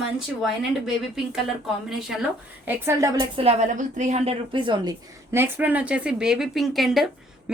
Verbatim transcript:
మంచి wine and baby pink colour combination లో XL double XL available three hundred rupees only. Next one వచ్చేసి baby pink and